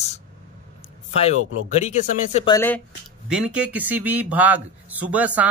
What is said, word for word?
Five ओ clock. घड़ी के समय से पहले दिन के किसी भी भाग सुबह शाम